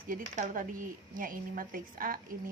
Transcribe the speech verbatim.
Jadi kalau tadinya ini mah T X A, ini